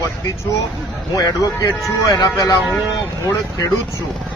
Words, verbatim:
વતની છું, હું એડવોકેટ છું. એના પહેલા હું મૂળ ખેડૂત છું.